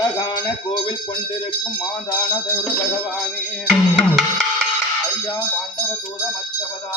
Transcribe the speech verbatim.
அழகான கோவில் கொண்டிருக்கும் மாதான பகவானே ஐயா பாண்டவ தூத மச்சவதா